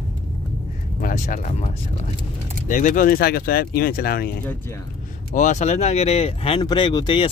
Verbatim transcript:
माशाल्लाह माशाल्लाह देखते पे साहब इवें चलानी है ओ असल ना कि हैंड ब्रेक होते ही